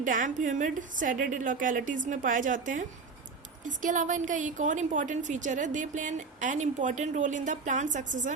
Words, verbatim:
डैम्प humid shaded localities में पाए जाते हैं। इसके अलावा इनका एक और इम्पॉर्टेंट फीचर है, they play an an important role in the plant succession